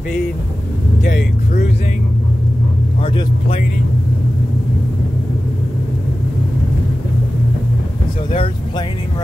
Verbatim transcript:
speed. Okay, cruising or just planing. So there's planing right